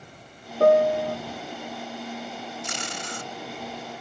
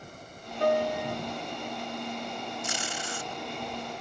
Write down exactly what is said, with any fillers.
(no speech)